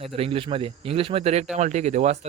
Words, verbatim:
नाहीतर इंग्लिशमध्ये इंग्लिशमध्ये तर एक टायमाला ठीक आहे ते वाचतात